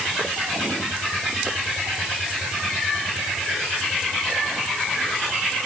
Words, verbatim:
(no speech)